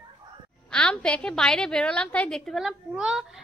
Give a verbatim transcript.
আম পেকে বাইরে বেরোলাম, তাই দেখতে পেলাম পুরো